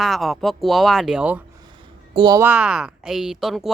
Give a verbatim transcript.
ออกเพราะกลัวว่าเดี๋ยวกลัวว่าไอ้ต้นกล้วย